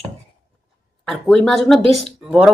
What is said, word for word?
আর কই মাছগুলো বেশ বড়